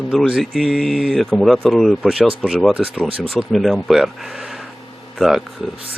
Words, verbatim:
Друзі, і акумулятор почав споживати струм сімсот міліампер. Так, все.